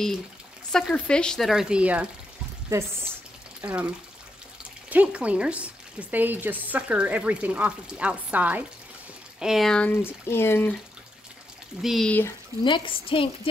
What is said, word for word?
The sucker fish that are the uh, this um, tank cleaners, because they just sucker everything off of the outside. And in the next tank